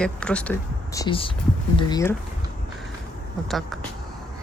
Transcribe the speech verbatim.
Як просто чийсь двір. Отак.